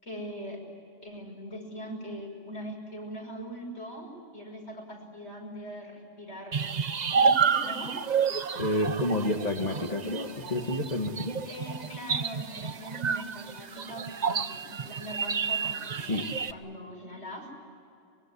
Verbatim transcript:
que em, decían que una vez que uno es adulto, pierde esa capacidad de respirar. Es como diafragmática, creo. Respiración diafragmática. Claro, respiración diafragmática, porque las nervosas sí. Cuando inhalas